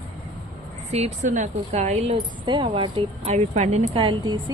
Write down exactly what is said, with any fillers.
seeds నాకు కాయలు వస్తే వాటి అవి పండిన కాయలు తీసి